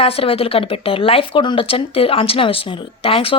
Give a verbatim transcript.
శాస్త్రవేత్తలు కనిపెట్టారు. లైఫ్ కూడా ఉండొచ్చని అంచనా వేస్తున్నారు. థ్యాంక్స్.